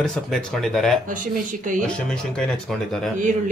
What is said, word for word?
ಸೊಪ್ಪು ನೆಚ್ಕೊಂಡಿದ್ದಾರೆ, ಹಸಿಮೆಣಸಿನಕಾಯಿ ಹಸಿಮೆಣಸಿನಕಾಯಿ ನೆಚ್ಕೊಂಡಿದ್ದಾರೆ, ಈರುಳ್ಳಿ